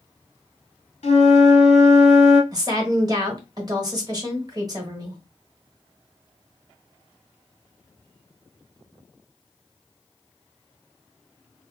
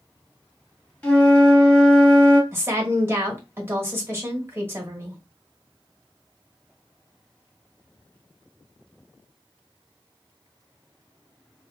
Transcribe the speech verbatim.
A saddening doubt, a dull suspicion creeps over me.